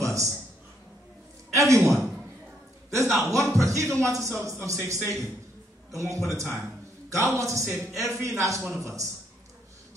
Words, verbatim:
us. Everyone. There's not one person. He even wants to save Satan at one point in time. God wants to save every last one of us.